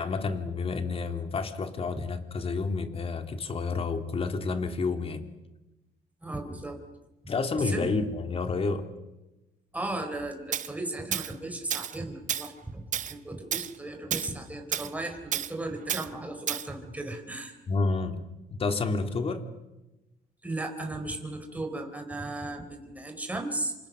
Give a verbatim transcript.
عامة بما ان هي ما ينفعش تروح تقعد هناك كذا يوم، يبقى اكيد صغيرة وكلها تتلم في يوم يعني. اه بالظبط. هي اصلا مش بس بعيد إن- يعني، هي قريبة. اه لا- لا، الطريق ساعتها ما كملش ساعتين لما رحنا. كان بأتوبيس الطريق ما كملش ساعتين، انت لو رايح من اكتوبر للتجمع هتاخد اكتر من كده. مم. انت اصلا من اكتوبر؟ لا انا مش من اكتوبر، انا من عين شمس.